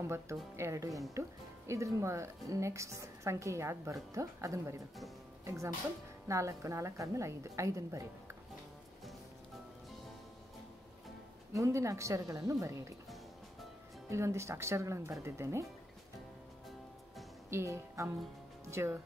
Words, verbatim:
ಒಂಬತ್ತು ಎರಡು ಎಂಟು ಇದ್ರ ನೆಕ್ಸ್ಟ್ ಸಂಖ್ಯೆ ಯಾವ್ದು ಬರುತ್ತೋ ಅದನ್ನು ಬರೀಬೇಕು. ಎಕ್ಸಾಂಪಲ್ ನಾಲ್ಕು ನಾಲ್ಕು ಆದಮೇಲೆ ಐದು ಐದನ್ನು ಬರೀಬೇಕು. ಮುಂದಿನ ಅಕ್ಷರಗಳನ್ನು ಬರೆಯಿರಿ. ಇಲ್ಲಿ ಒಂದಿಷ್ಟು ಅಕ್ಷರಗಳನ್ನು ಬರೆದಿದ್ದೇನೆ. ಎ, ಅಂ, ಜ,